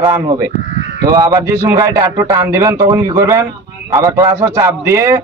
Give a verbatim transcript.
Run হবে। তো আবার যে সময় গাড়িটা একটু টান দিবেন তখন কি করবেন, আবার ক্লাসও চাপ দিয়ে